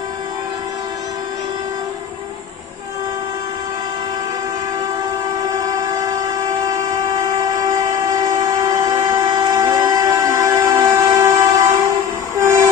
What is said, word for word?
(no speech)